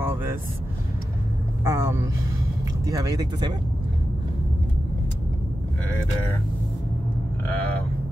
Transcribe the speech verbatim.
all this. Um, do you have anything to say, man? Hey there. Um,